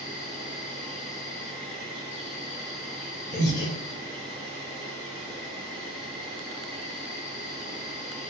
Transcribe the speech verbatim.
Ih,